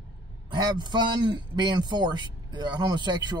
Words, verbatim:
have fun being forced. Uh, homosexual